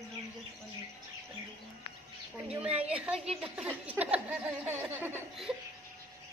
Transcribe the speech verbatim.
Cuma lagi kita.